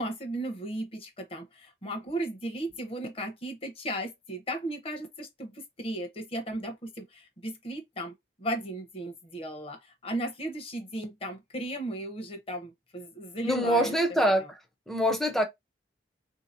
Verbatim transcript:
особенно выпечка там, могу разделить его на какие-то части. И так, мне кажется, что быстрее. То есть я там, допустим, бисквит там в один день сделала, а на следующий день там крем и уже там з Ну, залила можно и это всё. так. Можно и так.